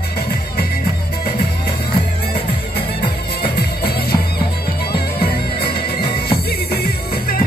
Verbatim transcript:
(no speech)